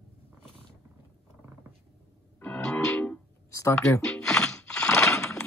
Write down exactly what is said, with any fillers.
Start game.